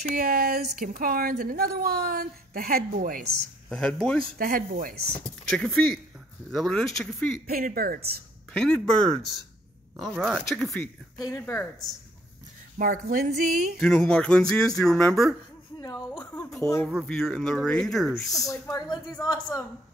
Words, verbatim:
Triez, Kim Carnes, and another one, the Head Boys. The Head Boys? The Head Boys. Chicken feet. Is that what it is? Chicken feet? Painted birds. Painted birds. All right. Chicken feet. Painted birds. Mark Lindsay. Do you know who Mark Lindsay is? Do you remember? No. Paul Revere and the, the Raiders. Raiders. Like, Mark Lindsay's awesome.